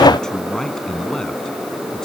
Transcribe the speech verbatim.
to right and left,